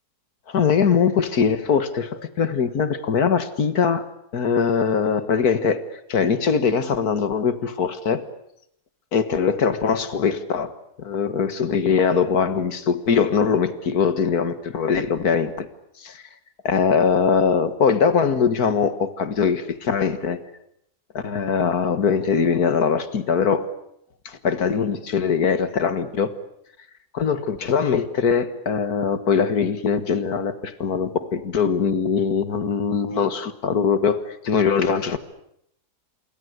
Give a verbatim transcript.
No, non è che comunque sì, forte, il fatto è che la Fiorentina per com'era partita, eh, praticamente, cioè all'inizio che De Gea stava andando proprio più forte e tra l'altro era un po' una scoperta, eh, questo De Gea dopo anni di studio. Io non lo mettevo, tendevo a metterlo a vederlo ovviamente. Eh, poi da quando diciamo ho capito che effettivamente, eh, ovviamente dipendeva dalla partita, però parità di condizione De Gea in realtà era meglio. Quando ho cominciato a mettere, eh, poi la Fiorentina in generale ha performato un po' peggio, quindi non, non ho sfruttato proprio, tipo mi ricordo una giornata.